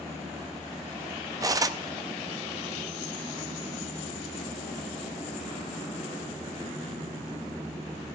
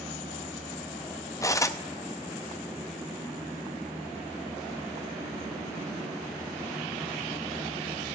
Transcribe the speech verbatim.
(no speech)